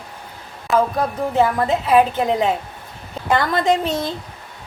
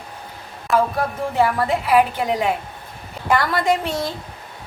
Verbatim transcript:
पाव कप दूध यामध्ये ॲड केलेलं आहे. त्यामध्ये मी